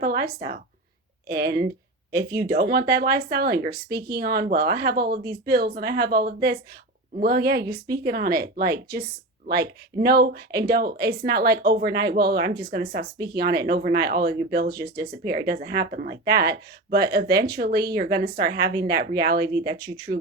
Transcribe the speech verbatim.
a lifestyle. And if you don't want that lifestyle and you're speaking on, well, I have all of these bills and I have all of this. Well, yeah, you're speaking on it. Like, just like, no, and don't, it's not like overnight, well, I'm just going to stop speaking on it and overnight all of your bills just disappear. It doesn't happen like that. But eventually you're going to start having that reality that you truly